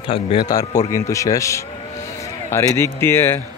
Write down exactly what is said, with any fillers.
থাকবে, তারপর কিন্তু শেষ। আর এদিক দিয়ে